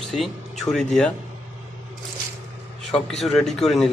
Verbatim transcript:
ছুরি দিয়া সব কিছু রেডি করে নিলাম।